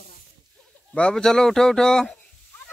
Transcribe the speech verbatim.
बाबू चलो उठो उठो।